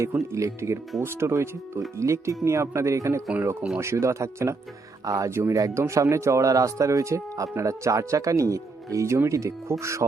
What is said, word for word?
দেখুন ইলেকট্রিকের পোস্টও রয়েছে। তো ইলেকট্রিক নিয়ে আপনাদের এখানে কোনো রকম অসুবিধা থাকছে না। আর জমির একদম সামনে চওড়া রাস্তা রয়েছে, আপনারা চার চাকা নিয়ে এই জমিটিতে খুব